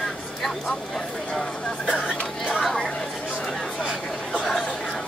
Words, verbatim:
Ja,